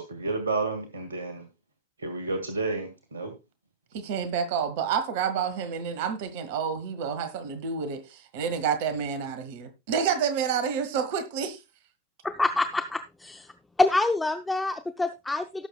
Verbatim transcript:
forget about him, and then here we go today. Nope. He came back off, but I forgot about him, and then I'm thinking, oh, he will have something to do with it, and then they got that man out of here. They got that man out of here so quickly. And I love that because I figured